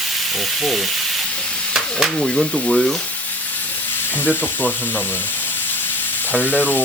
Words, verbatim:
오호. 어이구, 이건 또 뭐예요? 빈대떡도 하셨나봐요. 달래로